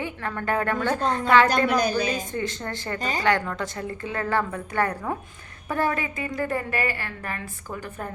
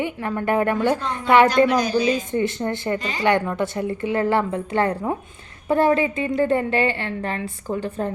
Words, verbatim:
നമ്മുടെ അവിടെ നമ്മൾ താഴത്തെ മമ്പുള്ളി ശ്രീകൃഷ്ണ ക്ഷേത്രത്തിലായിരുന്നു കേട്ടോ, ചള്ളിക്കലിലുള്ള അമ്പലത്തിലായിരുന്നു. അപ്പോൾ അത് അവിടെ എത്തിയിട്ടുണ്ട്. ഇത് എൻ്റെ എന്താണ് സ്കൂളിൻ്റെ ഫ്രണ്ട്